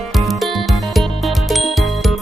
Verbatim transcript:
(no speech)